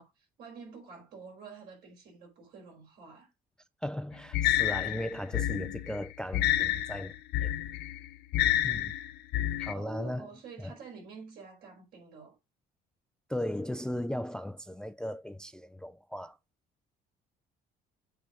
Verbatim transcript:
外面不管多热，它的冰淇淋都不会融化。是啊，因为它就是有这个干冰在里面。嗯，好啦，那哦，所以它在里面加干冰的哦。对，就是要防止那个冰淇淋融化。